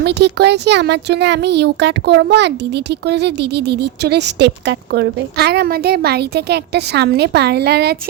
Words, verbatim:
আমি ঠিক করেছি আমার চুলে আমি ইউ কাট করব, আর দিদি ঠিক করেছে দিদি দিদির চুলে স্টেপ কাট করবে। আর আমাদের বাড়ি থেকে একটা সামনে পার্লার আছে,